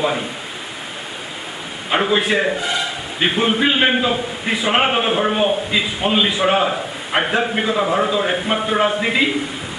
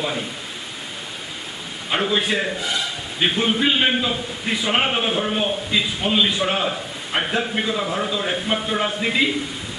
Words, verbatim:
আৰু কৈছে দি fulfilment of the সনাতন ধৰ্ম ইটছ অনলি স্বৰাজ। আধ্যাত্মিকতা ভাৰতৰ একমাত্ৰ ৰাজনীতি